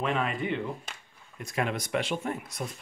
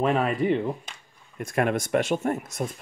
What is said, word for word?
When I do, it's kind of a special thing. So let's